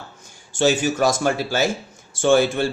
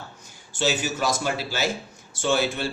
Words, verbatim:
So if you cross multiply, so it will